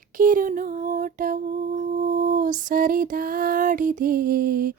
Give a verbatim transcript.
ಕಿರುನೋಟವು ಸರಿದಾಡಿದೆ